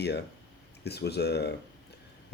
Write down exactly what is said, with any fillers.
This was a